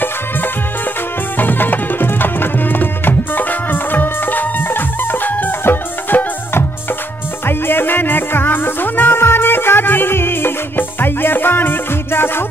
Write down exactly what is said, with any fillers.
आइए मैंने काम सुना माने का दिल, आइए पानी खींचा